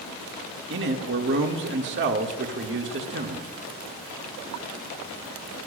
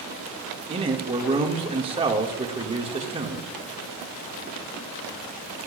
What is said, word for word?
In it were rooms and cells which were used as tombs.